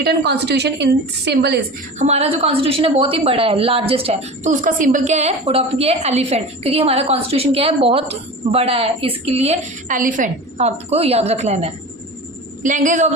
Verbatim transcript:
Written constitution in symbol is, हमारा जो constitution है बहुत ही बड़ा है, लार्जेस्ट है, तो उसका सिंबल क्या है, अडॉप्ट किया है एलिफेंट, क्योंकि हमारा कॉन्स्टिट्यूशन क्या है, बहुत बड़ा है, इसके लिए एलिफेंट आपको याद रख लेना है। Language of